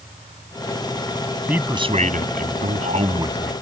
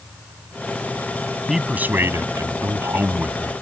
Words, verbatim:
Be persuaded and go home with me.